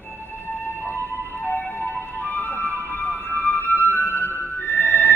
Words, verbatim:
(no speech)